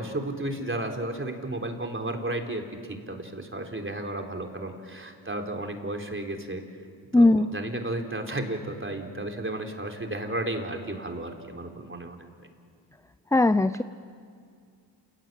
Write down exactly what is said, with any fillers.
পার্শ্ব প্রতিবেশী যারা আছে তাদের সাথে একটু মোবাইল কম ব্যবহার করাইটি আরকি ঠিক। তাদের সাথে সরাসরি দেখা করা ভালো। কারণ তারা তো অনেক বয়স হয়ে গেছে। তো হুম। জানি না কতদিন তারা থাকবে। তো তাই তাদের সাথে মানে সরাসরি দেখা করাটাই আরকি ভালো আরকি আমার মনে মনে হয়। হ্যাঁ, হ্যাঁ। সে